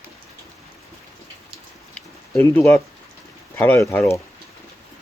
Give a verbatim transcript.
염두가 달아요, 달어.